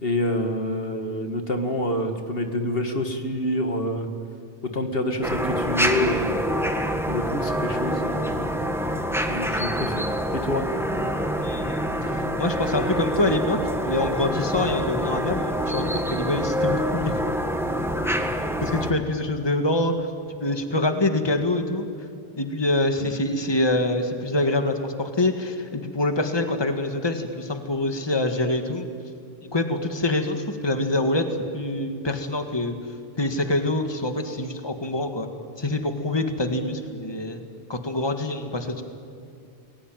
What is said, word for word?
Et heu, notamment, heu, tu peux mettre de nouvelles chaussures, heu, autant de paires de chaussettes que tu veux. Pour le coup, c'est quelque chose que je préfère. Et toi? Moi, je pensais un peu comme toi à l'époque, mais en grandissant et en devenant un homme, je me rends compte que les maillots, c'était beaucoup mieux. Parce que tu peux mettre plus de choses dedans, tu peux, tu peux ramener des cadeaux et tout. Et puis, euh, c'est c'est- c'est, euh, c'est plus agréable à transporter. Et puis, pour le personnel, quand tu arrives dans les hôtels, c'est plus simple pour eux aussi à gérer et tout. Et quoi, pour toutes ces raisons, je trouve que la valise à roulettes, c'est plus pertinent que, que les sacs à dos qui sont en fait, c'est juste encombrant, quoi. C'est fait pour prouver que tu as des muscles, mais quand on grandit, on passe au-dessus.